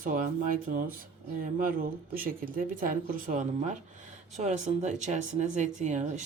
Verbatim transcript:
soğan, maydanoz, e, marul, bu şekilde bir tane kuru soğanım var. Sonrasında içerisine zeytinyağı,